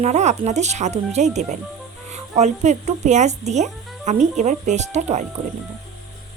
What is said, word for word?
আপনারা আপনাদের স্বাদ অনুযায়ী দেবেন। অল্প একটু পেঁয়াজ দিয়ে আমি এবার পেস্টটা তৈরি করে নেব।